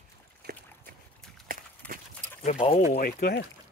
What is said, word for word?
The boy, go ahead.